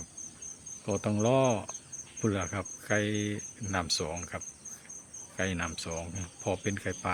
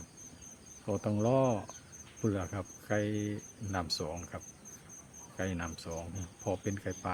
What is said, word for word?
ก็ต้องล่อพุ่นละครับไก่น้ำสองครับไก่น้ำสองพอเป็นไก่ป่า